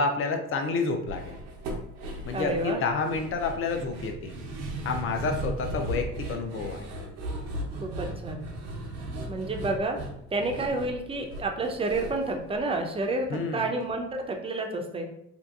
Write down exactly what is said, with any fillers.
आपल्याला चांगली झोप लागेल, म्हणजे अगदी दहा मिनिटात आपल्याला झोप येते. हा माझा स्वतःचा वैयक्तिक अनुभव आहे. खूपच छान. म्हणजे बघा त्याने काय होईल की आपलं शरीर पण थकतं ना, शरीर थकतं आणि मन तर थकलेलंच असतंय.